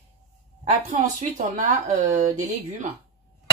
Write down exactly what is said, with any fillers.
Après, ensuite, on a euh, des légumes.